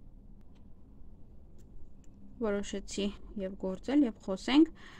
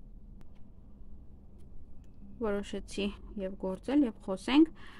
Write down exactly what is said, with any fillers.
Որոշեցի եւ գործել եւ խոսենք